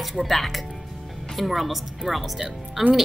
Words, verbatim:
We're back. And we're almost we're almost out. I'm gonna